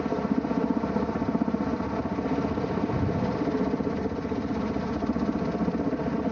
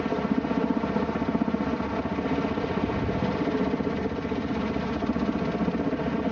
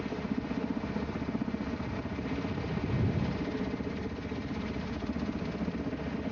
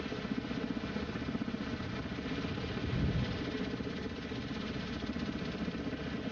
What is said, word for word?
(no speech)